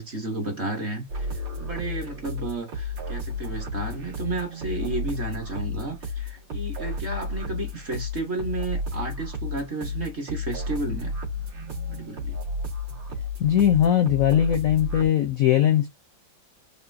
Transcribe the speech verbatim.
चीज़ों को बता रहे हैं, बड़े मतलब कह सकते हैं विस्तार में। तो मैं आपसे ये भी जानना चाहूँगा कि क्या आपने कभी फेस्टिवल में आर्टिस्ट को गाते हुए सुना है, किसी फेस्टिवल में पर्टिकुलरली? जी हाँ, दिवाली के टाइम पे जी एल एन